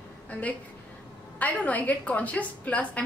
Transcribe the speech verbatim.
I'm like, I don't know, I get conscious, plus I'm